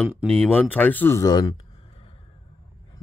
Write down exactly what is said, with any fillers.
你们才是人。